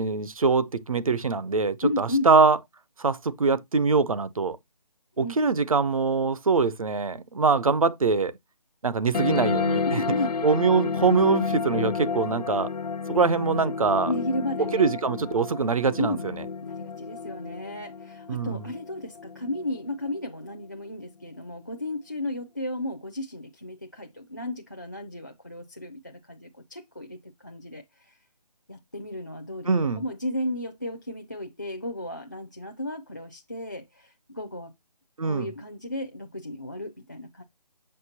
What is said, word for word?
にしようって決めてる日なんで、ちょっと明うんうん。日早速やってみようかなと。起うん。きる時間もそうですね、まあ、頑張って、なんか寝過ぎないように、ホーミオホームオフィスの日は結構なんか、そこら辺もなんギか、リギリまで。起きる時間もちょっと遅くなりがちなんすよね。なりがちですよね。あと、あうん。れどうですか、紙に、ま、紙でも何にでもいいんですけれども、午前中の予定をもうご自身で決めて書いておく。何時から何時はこれをするみたいな感じで、こうチェックを入れてく感じで、やってみるのはどうでしょうか？もうん。う事前に予定を決めておいて、午後はランチの後はこれをして、午後はこういううん。感じでろくじに終わるみたいなか